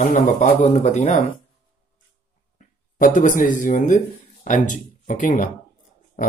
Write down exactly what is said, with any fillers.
ஆனால் நம்ம பார்க்க வந்து பார்த்தீங்கன்னா பத்து பர்சன்டேஜ் வந்து அஞ்சு. ஓகேங்களா?